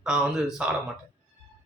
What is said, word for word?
நான் வந்து சாட மாட்டேன்.